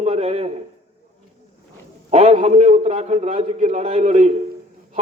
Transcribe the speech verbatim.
रहे हैं और हमने उत्तराखंड राज्य की लड़ाई लड़ी है।